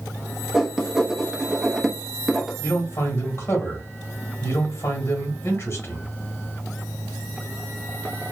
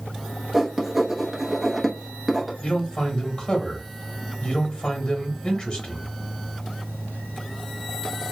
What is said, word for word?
You don't find them clever. You don't find them interesting.